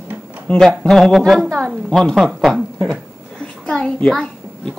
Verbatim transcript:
Enggak, nggak mau bobo. Nonton. Mau nonton. Sekali. Ya.